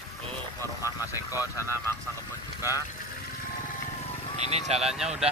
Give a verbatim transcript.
Tuh ke rumah Mas Eko sana Mangsang Kebon juga. Ini jalannya udah